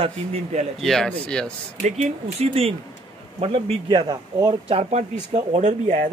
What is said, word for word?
तीन दिन पहले। Yes yes. लेकिन उसी दिन मतलब बिक गया था और चार पांच पीस का ऑर्डर भी आया था।